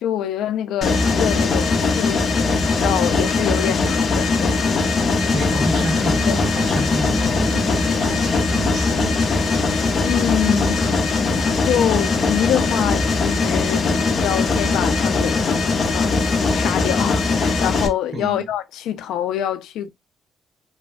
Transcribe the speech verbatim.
就我觉得那个地震可能是比较也是有点那个的。嗯，就鱼的话，其实要先把它给呃杀掉，然后要要去头，要去